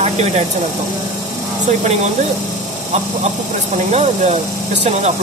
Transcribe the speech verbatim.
Activate ஆயிடுச்சுன்னு அர்த்தம். So இப்போ நீங்கள் வந்து அப் அப்பு ப்ரெஸ் பண்ணிங்கன்னா இந்த பிஸ்டன் வந்து